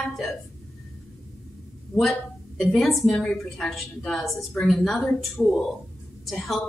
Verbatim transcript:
effective. What advanced memory protection does is bring another tool to help